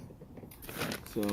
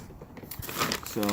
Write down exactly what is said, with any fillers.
So